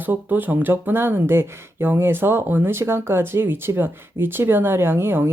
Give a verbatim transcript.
속도 정적 분하는데 영에서 어느 시간까지 위치 변, 위치 변화량이 영에